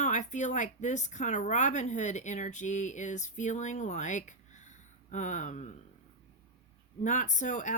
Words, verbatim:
I feel like this kind of Robin Hood energy is feeling like um, not so out